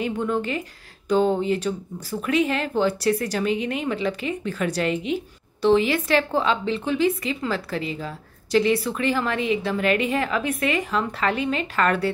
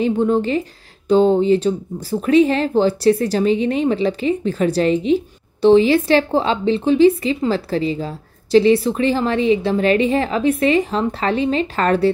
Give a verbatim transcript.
नहीं भुनोगे तो ये जो सूखड़ी है वो अच्छे से जमेगी नहीं, मतलब कि बिखर जाएगी। तो ये स्टेप को आप बिल्कुल भी स्किप मत करिएगा। चलिए सूखड़ी हमारी एकदम रेडी है। अब इसे हम थाली में ठार देते